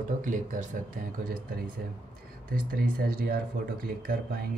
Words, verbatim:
Photo click कर सकते हैं कुछ इस तरीके से। तो इस तरीके से H D R photo click कर पाएंगे।